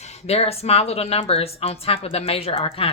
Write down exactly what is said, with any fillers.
There are small little numbers on top of the major arcana.